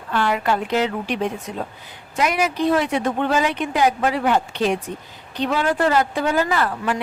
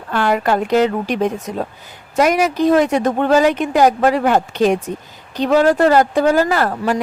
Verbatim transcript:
আর কালকে রুটি বেঁচেছিল। জানি না কি হয়েছে, দুপুরবেলায় কিন্তু একবারে ভাত খেয়েছি। কি বলতো, রাত্রেবেলা না মানে